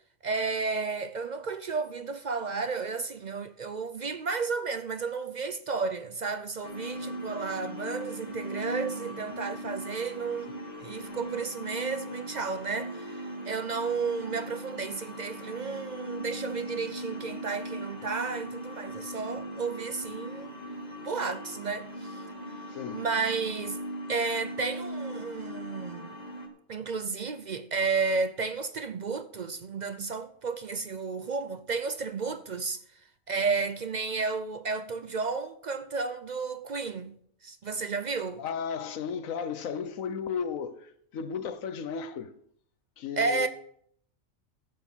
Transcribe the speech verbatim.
É, eu nunca tinha ouvido falar, eu, eu, assim, eu, eu ouvi mais ou menos, mas eu não ouvi a história, sabe? Eu só ouvi, tipo, lá, bandas, integrantes e tentaram fazer e, não, e ficou por isso mesmo e tchau, né? Eu não me aprofundei, sentei e falei, hum, deixa eu ver direitinho quem tá e quem não tá e tudo mais. Eu só ouvi, assim, boatos, né? Sim. Mas é, tem um. Inclusive, é, tem os tributos, mudando só um pouquinho assim, o rumo, tem os tributos é, que nem é o Elton John cantando Queen. Você já viu? Ah, sim, claro. Isso aí foi o tributo a Fred Mercury. Que